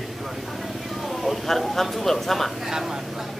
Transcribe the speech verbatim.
Oh, harga sama? Sama.